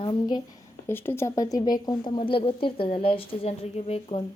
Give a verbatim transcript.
ನಮಗೆ ಎಷ್ಟು ಚಪಾತಿ ಬೇಕು ಅಂತ ಮೊದಲೇ ಗೊತ್ತಿರ್ತದಲ್ಲ, ಎಷ್ಟು ಜನರಿಗೆ ಬೇಕು ಅಂತ.